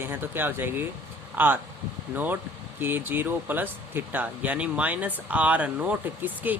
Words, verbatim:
हैं तो क्या हो जाएगी आर नोट के जीरो प्लस थीटा, यानी माइनस आर नोट किसके